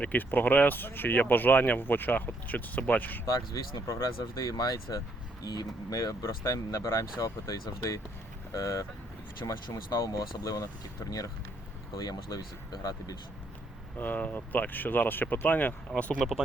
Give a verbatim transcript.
Якийсь прогрес, чи є бажання в очах, от, чи ти це бачиш? Так, звісно, прогрес завжди мається, і ми ростемо, набираємося опиту і завжди е, вчимось чомусь новому, особливо на таких турнірах, коли є можливість грати більше. Е, так, ще зараз ще питання. А наступне питання.